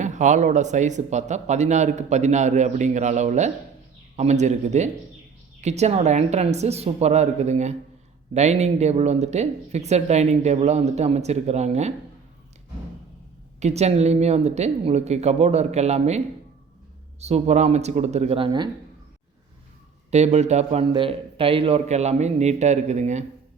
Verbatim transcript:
ஹாலோட சைஸு பார்த்தா பதினாறுக்கு பதினாறு அப்படிங்கிற அளவில் அமைஞ்சிருக்குது. கிச்சனோட என்ட்ரன்ஸு சூப்பராக இருக்குதுங்க. டைனிங் டேபிள் வந்துட்டு ஃபிக்ஸட் டைனிங் டேபிளாக வந்துட்டு அமைச்சிருக்கிறாங்க. கிச்சன்லேயுமே வந்துட்டு உங்களுக்கு கபோர்டு ஒர்க் எல்லாமே சூப்பராக அமைச்சு கொடுத்துருக்குறாங்க. Table top and tail work எல்லாமே நீட்டாக இருக்குதுங்க.